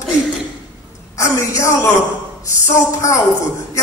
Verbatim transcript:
people. I mean, y'all are so powerful.